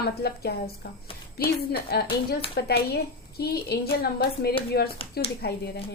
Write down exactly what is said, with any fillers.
मतलब क्या है उसका। प्लीज एंजल्स बताइए कि एंजल नंबर्स मेरे व्यूअर्स को क्यों दिखाई दे रहे हैं।